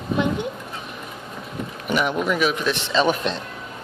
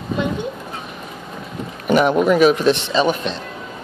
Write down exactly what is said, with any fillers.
Monkey? No, we're gonna go for this elephant.